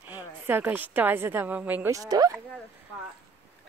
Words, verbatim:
Right. So gostou, Isa da mamãe? Gostou? Right, I got a spot.